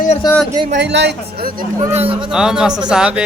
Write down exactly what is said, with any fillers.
Sa game highlights. Ah, masasabi